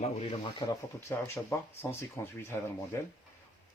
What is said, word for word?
انا اوري لهم هكا لا فوتو تاعو شابه مية وثمانية وخمسين هذا الموديل.